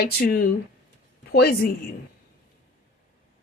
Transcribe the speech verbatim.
to poison you.